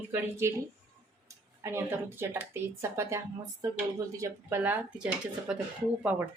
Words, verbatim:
कढी केली आणि आता ऋतूच्या टाकते चपात्या मस्त गोल गोल. तिच्या पप्पाला तिच्या आजच्या चपात्या खूप आवडतात.